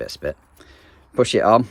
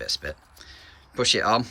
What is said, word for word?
bit, bit. Push it on,